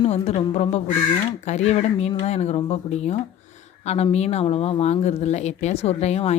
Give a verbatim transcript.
மீன் வந்து ரொம்ப ரொம்ப பிடிக்கும். கறியை விட மீன் தான் எனக்கு ரொம்ப பிடிக்கும். ஆனால் மீன் அவ்வளோவா வாங்குறதில்ல. எப்போயாச்சும் ஒரு டைம் வாங்கி